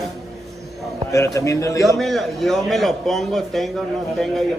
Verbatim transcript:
Pero también no le digo... yo, me lo, yo me lo pongo, tengo, no tengo, yo